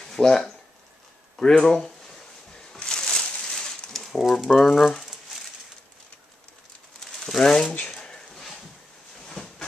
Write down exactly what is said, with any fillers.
flat griddle, four burner range.